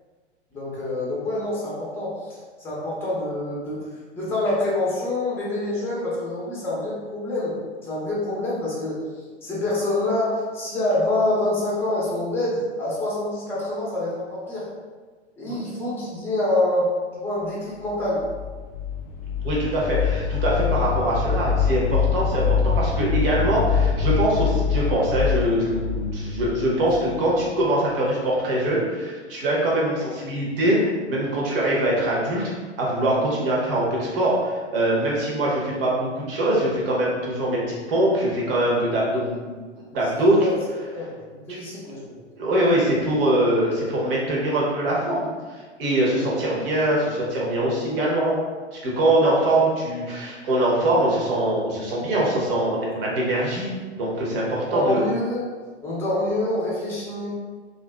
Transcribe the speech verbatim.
Donc, euh, donc ouais, non, c'est important. C'est important de, de, de faire la prévention, d'aider les jeunes, parce qu'aujourd'hui, c'est un vrai problème. C'est un vrai problème parce que ces personnes-là, si à vingt, vingt-cinq ans, elles sont obèses, à soixante-dix, quatre-vingts, ça va être encore pire. Et il faut qu'il y ait un, tu vois, un déclic mental. Oui, tout à fait, tout à fait par rapport à cela. C'est important, c'est important parce que également, je pense aussi, je pense, hein, je, je, je pense que quand tu commences à faire du sport très jeune, tu as quand même une sensibilité, même quand tu arrives à être adulte, à vouloir continuer à faire un peu de sport. Euh, même si moi je fais pas beaucoup de choses, je fais quand même toujours mes petites pompes, je fais quand même un peu d'abdos, C'est d'abdos. bien, c'est bien. Je te félicite, monsieur. Oui, oui, c'est pour, euh, c'est pour maintenir un peu la forme et euh, se sentir bien, se sentir bien aussi également. Parce que quand on est en forme, tu, quand on est en forme, on se sent, on se sent bien, on se sent, on a de l'énergie. Donc euh, c'est On important dort de. mieux, on dort mieux, on réfléchit mieux.